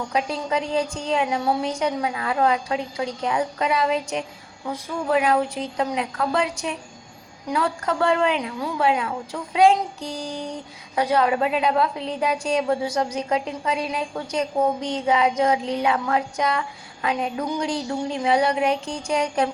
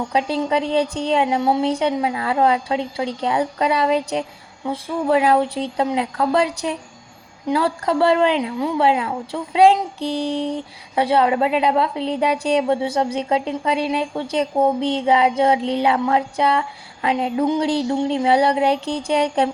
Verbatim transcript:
Cutting કરીએ છીએ અને મમ્મી છે ને મને આરો આ થોડીક થોડીક હેલ્પ કરાવે છે. હું શું બનાવું છું એ તમને ખબર છે? નોત ખબર હોય ને, હું બનાવું છું ફ્રેન્કી. તો જો આપણે બટાટા બાફી લીધા છે, બધું સબ્જી કટિંગ કરી નાખ્યું છે, કોબી, ગાજર, લીલા મરચાં અને ડુંગળી ડુંગળી મેં અલગ રાખી છે કેમ